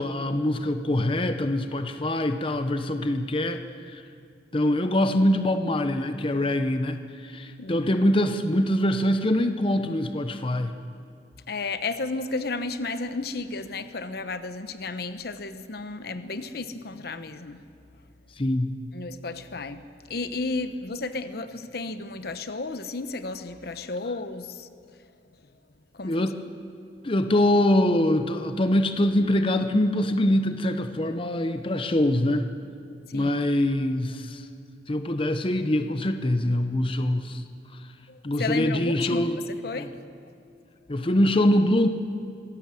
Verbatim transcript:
a música correta no Spotify e tal, a versão que ele quer. Então eu gosto muito de Bob Marley, né, que é reggae, né? Então tem muitas, muitas versões que eu não encontro no Spotify. É, essas músicas geralmente mais antigas, né, que foram gravadas antigamente, às vezes não é bem difícil encontrar mesmo. Sim. No Spotify. E, e você, tem, você tem ido muito a shows, assim? Você gosta de ir pra shows? Como eu, eu tô, tô atualmente estou desempregado, que me impossibilita, de certa forma, ir pra shows, né? Sim. Mas se eu pudesse, eu iria com certeza em alguns shows. Gostaria você lembra de ir em show. Você foi? Eu fui no show no Blue